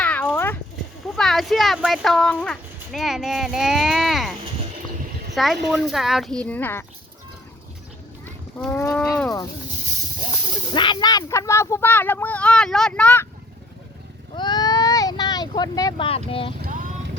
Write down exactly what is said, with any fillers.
บ่าวผู้บ่าวเชื่อใบตองอ่ะแน่แน่แน่สายบุญกับเอาทินน่ะโอ้นั่นนั่นคันว่าผู้บ่าวแล้วมืออ้อนรถเนาะเอ้ยนายคนได้บาทเนี่ย